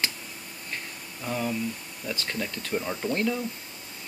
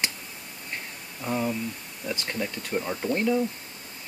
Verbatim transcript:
Um, that's connected to an Arduino.